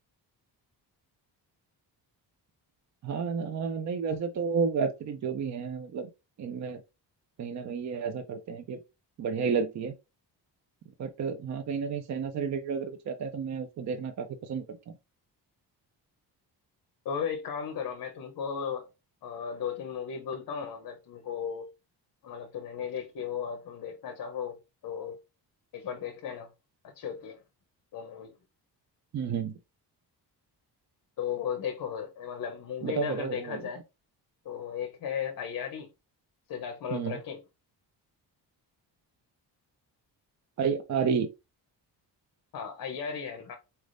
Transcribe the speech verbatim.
हाँ हाँ, नहीं वैसे तो वेब सीरीज जो भी हैं मतलब इनमें कहीं ना कहीं ये ऐसा करते हैं कि बढ़िया ही लगती है। बट हाँ, कहीं ना कहीं सेना से रिलेटेड अगर कुछ रहता है तो मैं उसको देखना काफी पसंद करता हूँ। तो एक काम करो, मैं तुमको अ, दो तीन मूवी बोलता हूँ, अगर तुमको मतलब तुमने नहीं देखी हो और तुम देखना चाहो तो एक बार देख लेना, अच्छी होती है वो मूवी। हम्म हम्म। तो देखो, मतलब मूवी में बताओ अगर बताओ देखा बताओ। जाए तो एक है अय्यारी, सिद्धार्थ मल्होत्रा हम्म। की। I R E. हाँ, अय्यारी है ना।